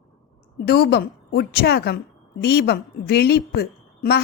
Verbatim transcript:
தூபம் உற்சாகம், தீபம் விழிப்பு,